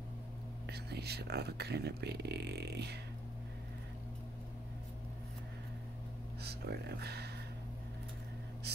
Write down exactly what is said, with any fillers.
And they should all kind of be sort of